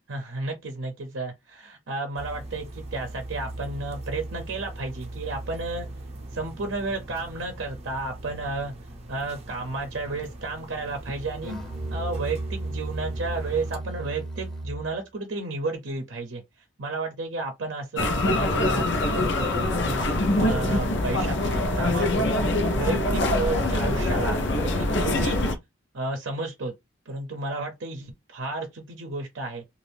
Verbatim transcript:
नक्कीच, नक्कीच. अ, अ, मला वाटतंय की त्यासाठी आपण अ, प्रयत्न केला पाहिजे, की आपण अ, संपूर्ण वेळ काम न करता आपण अ, अ, कामाच्या वेळेस काम करायला पाहिजे आणि अ, वैयक्तिक जीवनाच्या वेळेस आपण वैयक्तिक जीवनालाच कुठेतरी निवड केली पाहिजे. मला वाटतंय की आपण असं बऱ्याच वेळा असतं की आपण अ, पैशापुरता वगैरे वैयक्तिक वैयक्तिक अ, आयुष्याला कुठेतरी अ, समजतो. परंतु मला वाटतं ही फार चुकीची गोष्ट आहे.